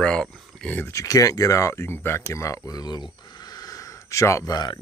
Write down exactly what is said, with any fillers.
out. Any that you can't get out, you can vacuum out with a little shop vac.